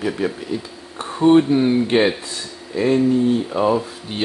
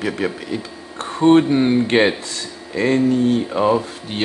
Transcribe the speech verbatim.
Yep, yep, it couldn't get any of the